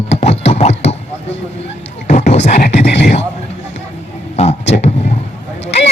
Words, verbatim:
ఇప్పుడు సార్ అంటే తెలియదు చెప్పు.